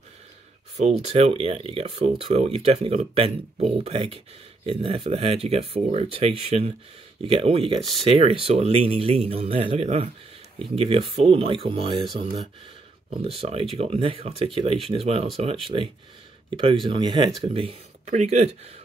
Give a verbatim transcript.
Full tilt, yeah, you get full tilt. You've definitely got a bent ball peg in there for the head. You get full rotation. You get, oh, you get serious sort of leany lean on there. Look at that. You can give you a full Michael Myers on the on the side. You've got neck articulation as well. So actually, your posing on your head is going to be pretty good.